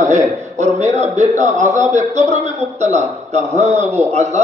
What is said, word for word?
है और मेरा बेटा अज़ाब कब्र में मुब्तला, कहाँ वो अज़ाब